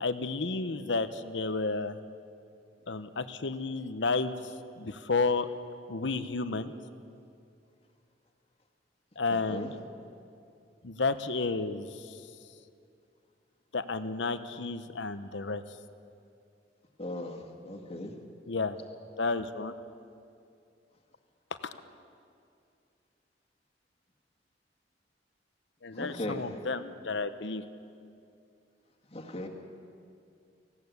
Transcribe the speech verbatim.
I believe that there were um, actually lives before we humans, and Okay. that is the Anunnakis and the rest. Oh, okay. Yeah, that is one. And there are some of Okay. them that I believe. Okay.